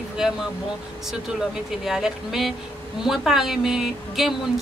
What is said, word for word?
vraiment bon, surtout l'homme était à l'aide, mais moi pas mais gen moun